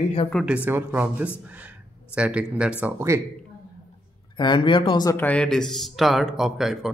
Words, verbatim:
we have to disable from this setting. That's all. Okay, and we have to also try a restart of the iPhone.